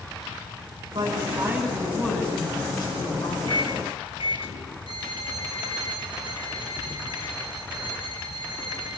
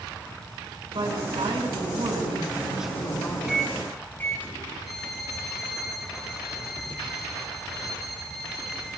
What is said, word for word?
But why is wood alive?